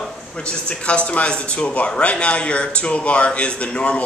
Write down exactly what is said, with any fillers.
which is to customize the toolbar. Right now your toolbar is the normal